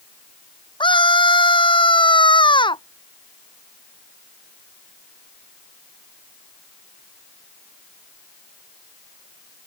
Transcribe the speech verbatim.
(no speech)